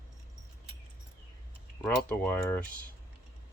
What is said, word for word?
route the wires,